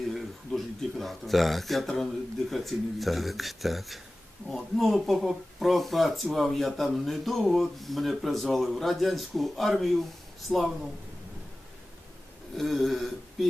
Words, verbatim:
художній декоратор, театро-декораційний відділ. Так, так. От, ну, пропрацював я там недовго, мене призвали в радянську армію славну. Е,